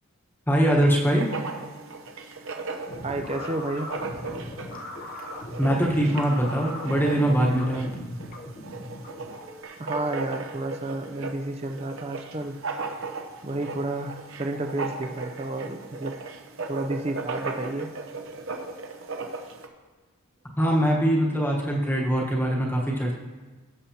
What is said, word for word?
हाय आदर्श भाई। हाय, कैसे हो भाई। मैं तो ठीक हूँ, आप बताओ, बड़े दिनों बाद मिले आप। हाँ यार, थोड़ा सा मैं बिज़ी चल रहा था आजकल। वही थोड़ा करंट अफेयर्स देख रहा था और मतलब थोड़ा बिज़ी था। आप बताइए। हाँ मैं भी मतलब आजकल ट्रेड वॉर के बारे में काफ़ी चर्चा